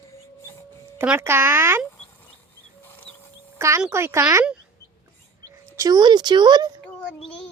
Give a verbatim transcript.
তোমার কান কান কই কান চুল চুল